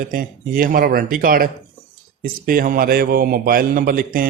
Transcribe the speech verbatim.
लेते हैं। ये हमारा वारंटी कार्ड है, इस पे हमारे वो मोबाइल नंबर लिखते हैं,